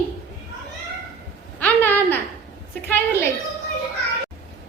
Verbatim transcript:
आना आना से खाई ले